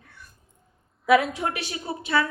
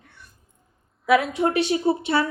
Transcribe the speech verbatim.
कारण छोटीशी खूप छान